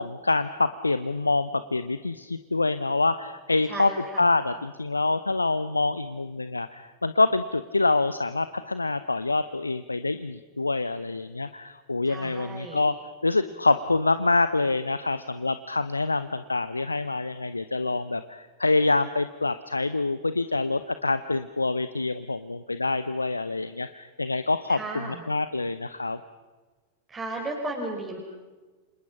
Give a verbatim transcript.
ของการปรับเปลี่ยนมุมมอง ปรับเปลี่ยนวิธีคิดด้วยเนาะว่า ไอ้ใช่ข้อผิดค่ะ พลาดอะจริง ๆ แล้วถ้าเรามองอีกมุมหนึ่งอะ มันก็เป็นจุดที่เราสามารถพัฒนาต่อยอดตัวเองไปได้อีกด้วย อะไรอย่างเงี้ย โอ้โฮ ใชยังไงวันนี้ก็่ รู้สึกขอบคุณมาก ๆ เลยนะครับ สำหรับคำแนะนำต่าง ๆ ที่ให้มา ยังไงเดี๋ยวจะลองแบบพยายามไปปรับใช้ดู เพื่อที่จะลดอาการตื่นกลัวเวทีของผมลงไปได้ด้วย อะไรอย่างเงี้ย ยังไงก็ขคอบ่คุณะ มาก ๆ เลยนะครับ ค่ะ ด้วยความยินดี